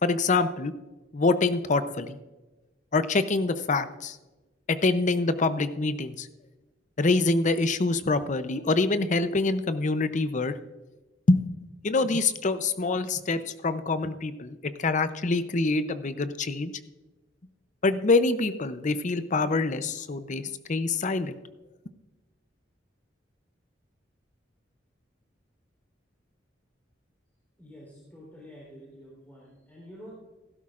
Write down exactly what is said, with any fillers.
For example, voting thoughtfully, or checking the facts, attending the public meetings, raising the issues properly, or even helping in community work. You know, these sto- small steps from common people, it can actually create a bigger change. But many people, they feel powerless, so they stay silent. Yes, totally agree with your point. And you know,